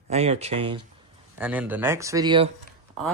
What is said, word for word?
and your chain. And in the next video,